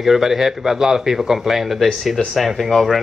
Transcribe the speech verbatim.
Everybody happy, but a lot of people complain that they see the same thing over and